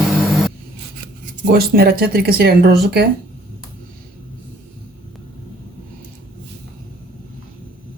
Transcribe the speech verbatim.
गोश्त मेरा अच्छे तरीके से रेंडर हो चुका है।